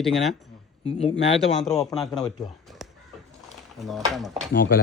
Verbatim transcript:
ഇങ്ങനെ മേലത്തെ മാത്രം ഓപ്പൺ ആക്കണ പറ്റുമോ നോക്കാം നോക്കാം